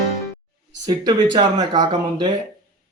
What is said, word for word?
SIT విచారణ కాకముందే